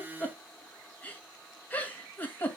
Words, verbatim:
(no speech)